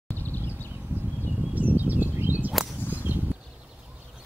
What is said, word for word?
(no speech)